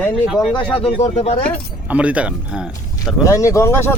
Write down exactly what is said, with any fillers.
গঙ্গা সাধন করতে পারে আমার দিতে হ্যাঁ তারপর গঙ্গা